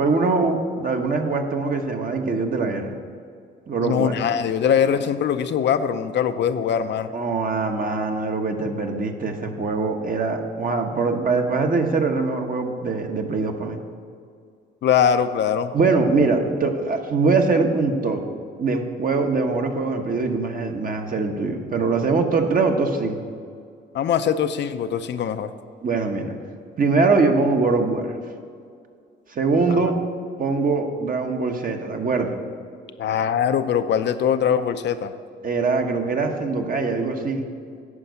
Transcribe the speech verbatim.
Uno, alguna vez jugaste uno que se llamaba y que Dios de la Guerra. Yo lo No, jugué. nada, Dios de la Guerra siempre lo quise jugar, pero nunca lo pude jugar, mano. No, ah, mano, lo que te perdiste ese juego era, wow, por- para, para serte sincero, era el mejor juego de, de Play dos para mí. Claro, claro. Bueno, mira, to- ah, voy a hacer un top de juegos, de mejores juegos en el Play dos y tú me vas a me vas a hacer el tuyo. Pero lo hacemos top tres o top cinco. Vamos a hacer top cinco, top cinco mejor. Bueno, mira, primero yo pongo God of War. Segundo, pongo Dragon Ball Z, ¿de acuerdo? Claro, pero ¿cuál de todos Dragon Ball Z? Era, creo que era Sendokai, algo así.